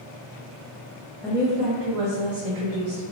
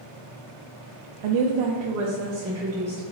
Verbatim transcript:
A new factor was thus introduced